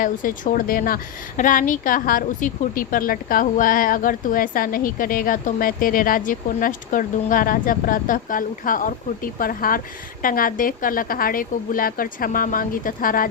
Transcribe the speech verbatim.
उसे छोड़ देना। रानी का हार उसी खूंटी पर लटका हुआ है, अगर तू ऐसा नहीं करेगा तो मैं तेरे राज्य को नष्ट कर दूंगा। राजा प्रातः काल उठा और खूंटी पर हार टंगा देखकर लकहाड़े को बुलाकर क्षमा मांगी तथा